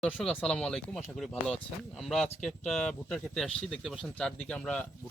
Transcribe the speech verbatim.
দর্শক আসসালামু আলাইকুম, আশা করি ভালো আছেন। আমরা আজকে একটা ভুট্টার ক্ষেতে আসছি। দেখতে পাচ্ছেন চারদিকে আমরা